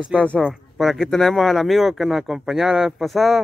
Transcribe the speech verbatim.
Gustazo. Por aquí tenemos al amigo que nos acompañó la vez pasada.